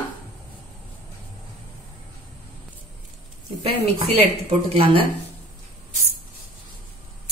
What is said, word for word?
இப்ப மிக்ஸில எடுத்து போட்டுக்கலாங்க.